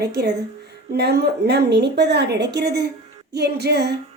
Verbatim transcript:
நடக்கிறது, நம் நாம் நினைப்பதா நடக்கிறது என்று